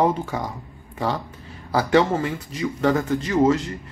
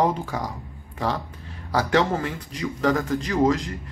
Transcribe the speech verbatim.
do carro, tá? Até o momento de, da data de hoje,